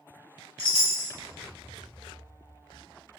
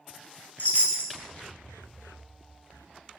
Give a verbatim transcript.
(no speech)